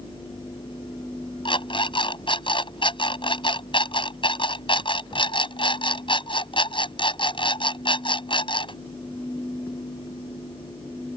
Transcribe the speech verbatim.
(no speech)